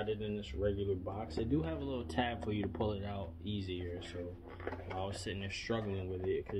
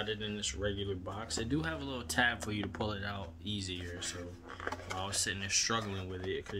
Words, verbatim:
it in this regular box. They do have a little tab for you to pull it out easier, so I was sitting there struggling with it because